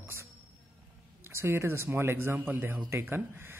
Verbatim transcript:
So here is a small example they have taken.